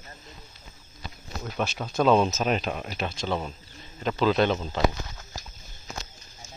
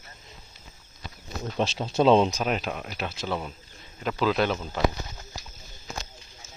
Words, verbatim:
ওই পাশটা হচ্ছে লবণ ছাড়া, এটা এটা হচ্ছে লবণ, এটা পুরোটাই লবণ পানি।